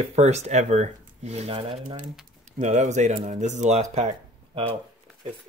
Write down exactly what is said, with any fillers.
First ever. You mean nine out of nine? No, that was eight out of nine. This is the last pack. Oh. It's